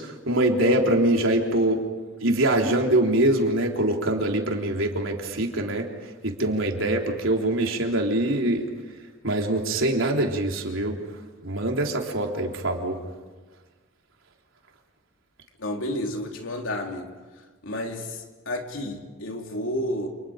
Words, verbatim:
uma ideia para mim já ir, por, ir viajando eu mesmo, né? Colocando ali para mim ver como é que fica, né? E ter uma ideia, porque eu vou mexendo ali, mas não sei nada disso, viu? Manda essa foto aí, por favor. Não, beleza, eu vou te mandar, amigo. Mas aqui eu vou